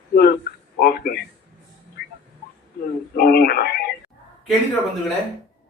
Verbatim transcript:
ಕೇಳಿದ್ರ ಬಂಧುಗಳೇ,